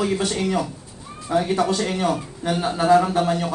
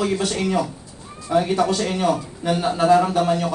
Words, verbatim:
Iba sa inyo. Nakikita ko sa inyo na nararamdaman nyo